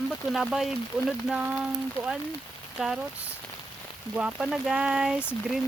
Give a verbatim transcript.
Ambot ko na ba yung unod ng kuan, carrots. Guwapa na guys, green